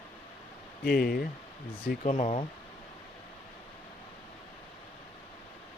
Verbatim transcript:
এ যে কোনো